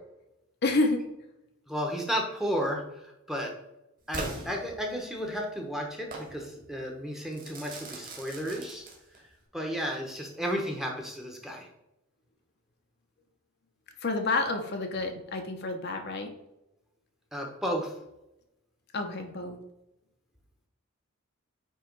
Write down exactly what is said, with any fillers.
Well, he's not poor, but I, I, gu- I guess you would have to watch it because uh, me saying too much would be spoilerish. But yeah, it's just everything happens to this guy. For the bad or for the good? I think for the bad, right? Uh, both. Okay, both.